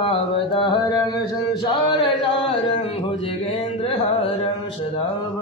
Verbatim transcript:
अवतारं संसारसारं भुजगेन्द्रहारं सदा